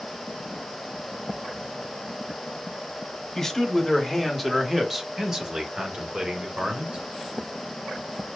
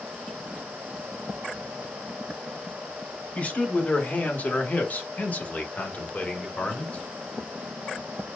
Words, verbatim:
She stood with her hands at her hips, pensively contemplating the garment.